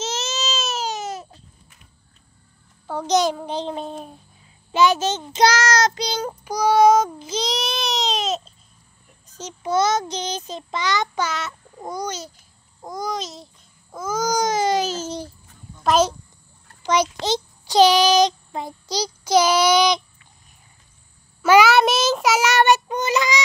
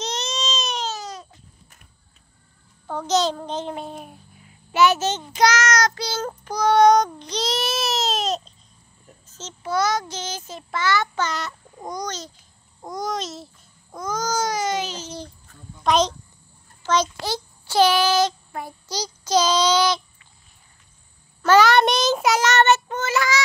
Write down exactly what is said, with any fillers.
Pogi, magaling. Daddy Gaping Pogi. Si Pogi, si Papa. Uy, uy, uy. Fight, fight it check, fight it check. Maraming salamat po lahat.